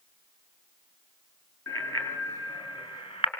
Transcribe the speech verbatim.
(no speech)